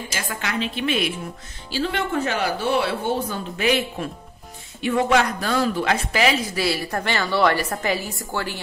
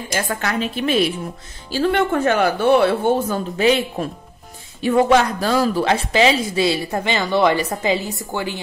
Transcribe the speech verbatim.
essa carne aqui mesmo. E no meu congelador eu vou usando o bacon e vou guardando as peles dele, tá vendo? Olha, essa pelinha, esse corinho